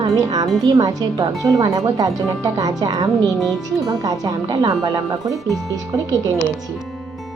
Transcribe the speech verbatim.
আমি আম দিয়ে মাছের টক ঝোল বানাবো, তার জন্য একটা কাঁচা আম নিয়ে নিয়েছি এবং কাঁচা আমটা লম্বা লম্বা করে পিস পিস করে কেটে নিয়েছি।